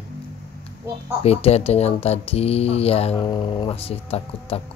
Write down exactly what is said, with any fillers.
Beda dengan tadi yang masih takut-takut.